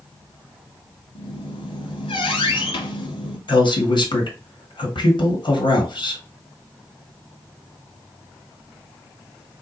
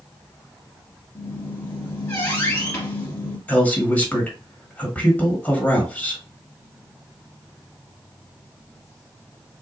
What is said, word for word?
Elsie whispered, "A pupil of Ralph's."